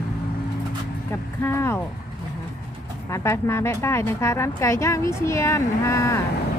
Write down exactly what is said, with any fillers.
กับข้าวนะคะผ่านไปมาแวะได้นะคะร้านไก่ย่างวิเชียรนะคะ